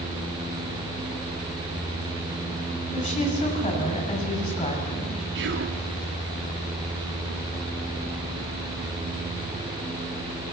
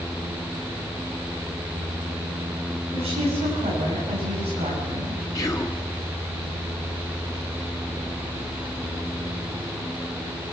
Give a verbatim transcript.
If she is so clever as you describe her. You.